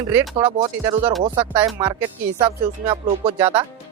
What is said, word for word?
rate थोड़ा बहुत इधर उधर हो सकता है मार्केट के हिसाब से, उसमें आप लोगों को ज्यादा